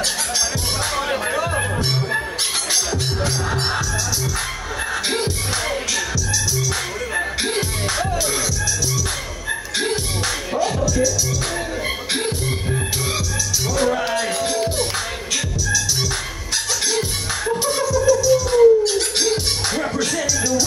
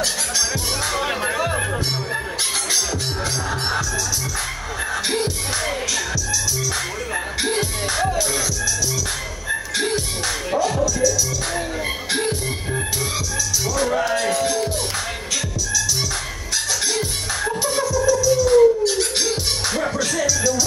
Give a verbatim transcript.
Oh, okay. All right. Representing the